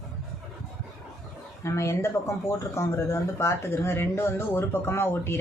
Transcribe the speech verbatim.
நம்ம எந்த பக்கம் போட்டிருக்கோங்கிறது வந்து பார்த்துக்கிறோங்க. ரெண்டும் வந்து ஒரு பக்கமாக ஓட்டிடுறேன்.